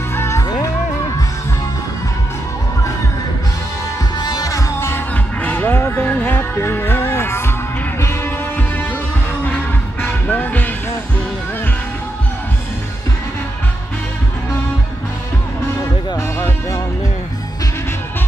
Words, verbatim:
Love and happiness. Love and happiness. Oh, they got a heart down there.